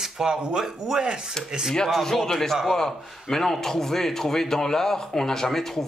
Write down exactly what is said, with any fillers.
Espoir. Où est, où est ce espoir? Il y a toujours de l'espoir. Maintenant, trouver, trouver dans l'art, on n'a jamais trouvé.